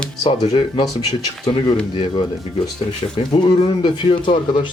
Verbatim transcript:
Sadece nasıl bir şey çıktığını görün diye böyle bir gösteriş yapayım. Bu ürünün de fiyatı arkadaşlar